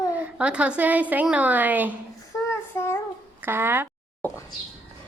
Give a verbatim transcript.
เอาถอดเสื้อให้แสงหน่อยเสื้อแสงครับ